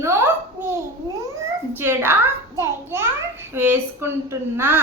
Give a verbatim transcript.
నేను జడ వేసుకుంటున్నా.